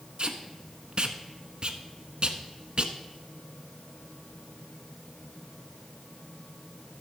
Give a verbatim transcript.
(no speech)